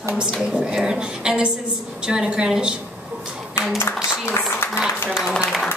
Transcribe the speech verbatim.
Homestay for Aaron. And this is Joanna Kranich, and she is not from Ohio.